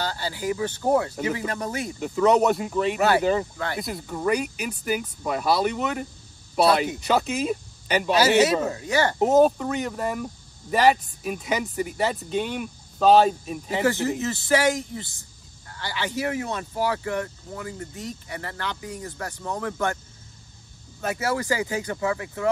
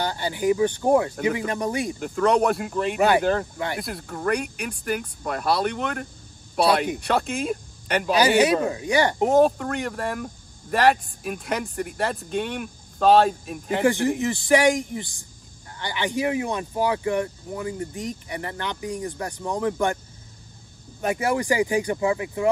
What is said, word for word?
Uh, and Haber scores, and giving the them a lead. The throw wasn't great right, either. Right. This is great instincts by Hollywood, by Chucky, Chucky and by and Haber. Haber. Yeah. All three of them. That's intensity. That's game five intensity. Because you, you say, you, I, I hear you on Farka wanting the deke and that not being his best moment, but like they always say, it takes a perfect throw.